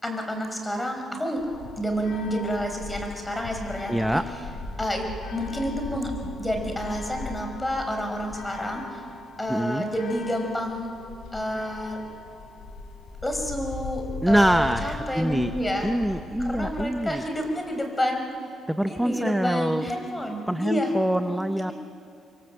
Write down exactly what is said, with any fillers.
Anak-anak sekarang aku tidak mengeneralisasi anak sekarang ya sebenarnya, tapi, Iya. eee, it mungkin itu meng jadi alasan kenapa orang-orang sekarang, eee, Mhm. jadi gampang, eee, lesu, eee, Nah, capek ini mungkin ya, ini, karena iya mereka ini. hidupnya di depan Depan ini, di depan ponsel, handphone. depan Iya, handphone, layar. mungkin